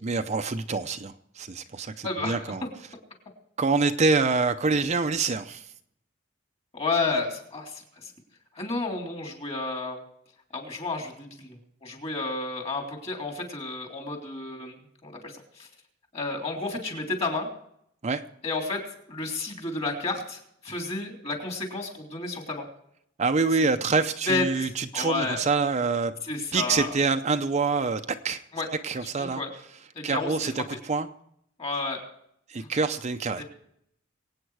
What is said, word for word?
Mais après il faut du temps aussi, hein. C'est c'est pour ça que Ouais, c'était bah bien quand quand on était, heu, collégiens ou lycéens. Ouais, c'est ah c'est vrai c'est ah non, non, on jouait à ah on jouait à un jeu débile. On jouait, heu, à un poker en fait, heu, en mode, hem, comment on appelle ça? Heu, en gros, en fait, tu mettais ta main Ouais. et en fait, le sigle de la carte faisait la conséquence qu'on te donnait sur ta main. Ah oui, oui, C'est heu, trèfle, tu bête. tu tournes comme Ouais, ça, heu, c'est pique, c'était ça. un un doigt, heu, tac, Ouais, tac, comme ça, là. ouais et carreau, Carreau, c'était c'était un coup de frappé. poing Ouais, ouais. et cœur, c'était une carré.